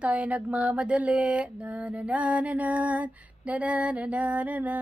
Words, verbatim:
tayo nagmamadali. Na na na na na na na na na na.